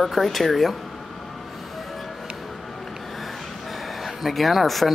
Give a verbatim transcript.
Our criteria. And again, our fender